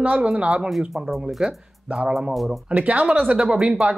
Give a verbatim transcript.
நாள் வந்து normal use பண்றவங்களுக்கு தாராளமா வரும். அண்ட் கேமரா செட்டப் அப்படின்னு